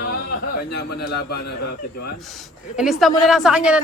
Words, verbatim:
Kanya mo na laban na natin, Johan? Ilista mo na lang sa kanya na